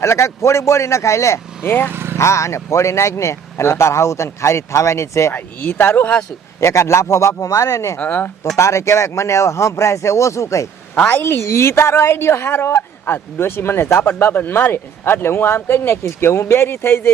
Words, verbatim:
એટલે કઈક ફોડી બોડી નખાય લે એ હા અને ફોડી નાખ ને એટલે તાર હાવ તને ખારી થવાની છે ઈ તારું હાસુ એકાદ લાફો બાફો મારે ને તો તારે કહેવાય કે મને હવે હંભરાય છે ઓછું કઈ હા ઈ ઈ તારો આઈડિયો હારો આ ડોશી મને ઝાપટ બાપટ મારે એટલે હું આમ કરી નાખીશ કે હું બેરી થઈ જઈ